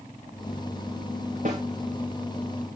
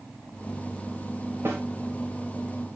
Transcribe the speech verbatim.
(no speech)